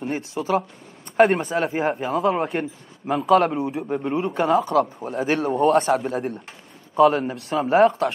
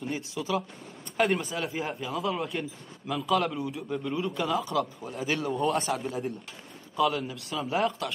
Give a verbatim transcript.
سنية السترة. هذه المسألة فيها فيها نظر، ولكن من قال بالوجوب بالوجوب كان أقرب والأدلة وهو أسعد بالأدلة. قال النبي صلى الله عليه وسلم لا يقطع